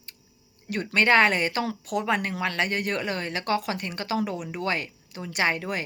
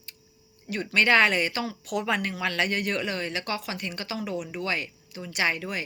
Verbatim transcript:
หยุดไม่ได้เลยต้องโพสต์วันหนึ่งวันละเยอะๆเลยแล้วก็คอนเทนต์ก็ต้องโดนด้วยโดนใจด้วย